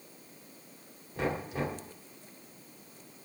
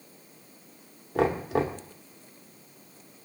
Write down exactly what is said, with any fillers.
(no speech)